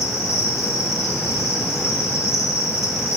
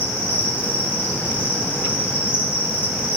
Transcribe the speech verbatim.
(no speech)